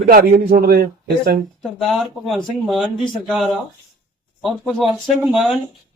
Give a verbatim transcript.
ਅਧਿਕਾਰੀ ਨਹੀਂ ਸੁਣ ਰਹੇ ਇਸ ਟਾਈਮ। ਸਰਦਾਰ ਭਗਵੰਤ ਸਿੰਘ ਮਾਨ ਦੀ ਸਰਕਾਰ ਆ, ਔਰ ਭਗਵੰਤ ਸਿੰਘ ਮਾਨ